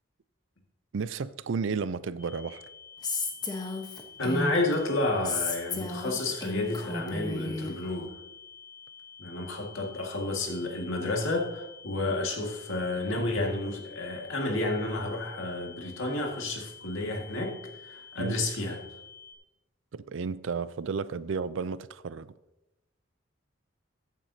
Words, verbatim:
نفسك تكون ايه لما تكبر يا بحر؟ Stealth أنا عايز eight. أطلع يعني Stealth متخصص في ريادة الأعمال Incorporated. والإنتربرنور. أنا مخطط أخلص ال- المدرسة وأشوف آه، ناوي يعني مس- آه، أمل يعني إن أنا هروح آه، بريطانيا أخش في كلية هناك مم. أدرس فيها. طب إيه انت فاضلك قد ايه عقبال ما تتخرج؟